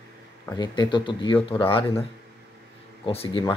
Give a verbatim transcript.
A gente tenta outro dia, outro horário, né? Conseguir mais.